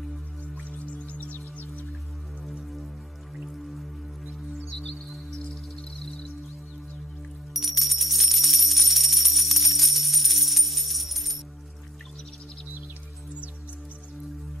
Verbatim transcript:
(no speech)